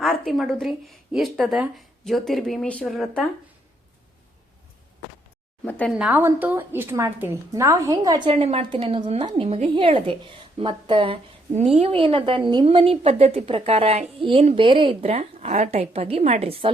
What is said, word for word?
ಆರತಿ ಮಾಡೋದ್ರಿ. ಇಷ್ಟದ ಜ್ಯೋತಿರ್ಭೀಮೇಶ್ವರ ವ್ರತ. ಮತ್ತು ನಾವಂತೂ ಇಷ್ಟು ಮಾಡ್ತೀವಿ. ನಾವು ಹೆಂಗೆ ಆಚರಣೆ ಮಾಡ್ತೀನಿ ಅನ್ನೋದನ್ನ ನಿಮಗೆ ಹೇಳಿದೆ. ಮತ್ತು ನೀವೇನದ ನಿಮ್ಮನಿ ಪದ್ಧತಿ ಪ್ರಕಾರ ಏನು ಬೇರೆ ಇದ್ರ ಆ ಟೈಪಾಗಿ ಮಾಡ್ರಿ. ಸ್ವಲ್ಪ